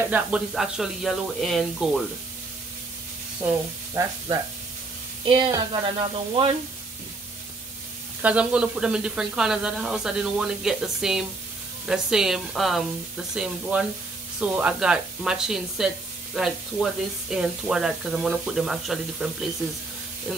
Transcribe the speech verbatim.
like that, but it's actually yellow and gold. So that's that. And I got another one because I'm going to put them in different corners of the house. I didn't want to get the same the same um the same one, so I got matching sets like toward this and toward that, because I'm going to put them actually different places in